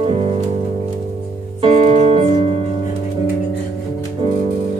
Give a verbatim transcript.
(no speech)